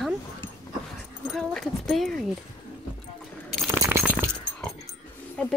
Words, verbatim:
Um, oh, look, it's buried.